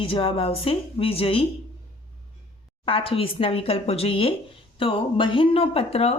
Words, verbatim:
જવાબ આવશે વિજયી. પાઠ વીસના વિકલ્પો જોઈએ તો બહેનનો પત્ર